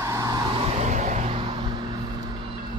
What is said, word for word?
(no speech)